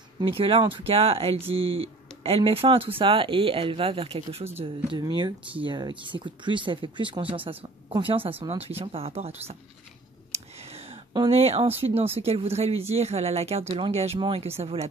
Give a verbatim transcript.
Mais que là, en tout cas, elle dit... Elle met fin à tout ça et elle va vers quelque chose de, de mieux, qui, euh, qui s'écoute plus, elle fait plus confiance à, son, confiance à son intuition par rapport à tout ça. On est ensuite dans ce qu'elle voudrait lui dire, elle a la carte de l'engagement et que ça vaut la